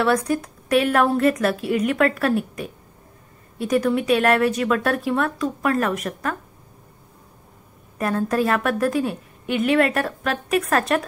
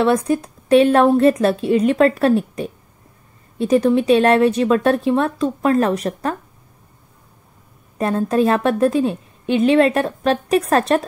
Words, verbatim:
व्यवस्थित तेल लावून घेतलं की इडली पटकन निघते। इथे तुम्ही तेलाऐवजी बटर किंवा तूप पण लावू शकता। त्यानंतर ह्या पद्धतीने इडली बॅटर प्रत्येक साच्यात